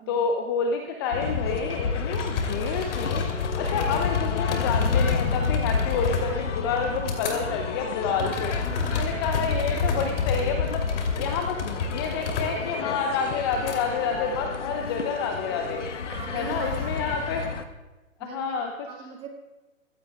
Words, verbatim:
तो होली के टाइम में इतनी भीड़ थी। अच्छा हम एक दूसरे को जानते नहीं, तब भी हैप्पी होली का दिन पूरा कलर कर दिया गुलाल से। मैंने कहा ये तो बड़ी सही है, मतलब यहाँ बस ये देखते हैं कि हाँ राधे राधे राधे राधे, बस हर जगह राधे राधे है ना। इसमें यहाँ पे हाँ कुछ मुझे